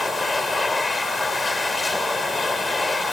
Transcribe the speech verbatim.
(no speech)